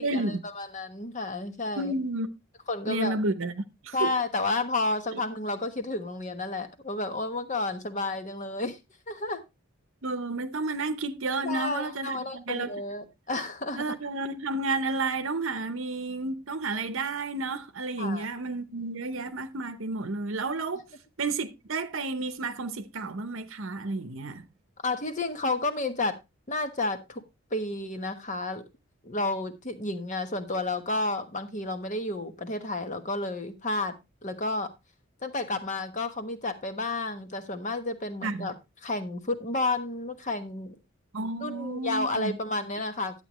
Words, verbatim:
อะไรประมาณนั้นค่ะใช่อืมคนก็เรียแบบนระเบื่อใช่แต่ว่าพอสักพักหนึ่งเราก็คิดถึงโรงเรียนนั่นแหละว่าแบบโอ๊ยเมื่อก่อนสบายจังเลย เออไม่ต้องมานั่งคิดเยอะใช่นะว่าเราจะทำอะต้องมานั่งไรเราจะ คุยเยอะ เออ ทำงานอะไรต้องหามีต้องหารายได้เนาะอะไรอย่างเงี้ยค่ะมันเยอะแยะมากมายไปหมดเลยแล้วแล้วเป็นสิทธิ์ได้ไปมีสมาคมศิษย์เก่าบ้างไหมคะอะไรอย่างเงี้ยอ่าที่จริงเขาก็มีจัดน่าจะทุกปีนะคะเราที่หญิงอ่ะส่วนตัวเราก็บางทีเราไม่ได้อยู่ประเทศไทยเราก็เลยพลาดแล้วก็ตั้งแต่กลับมาก็เขามีจัดไปบ้างแต่ส่วนมากจะเป็นเหมือนกับค่ะแข่งฟุตบอลแข่งอ๋รุ่นอ ยาวอะไรประมาณเนี้ยนะคะ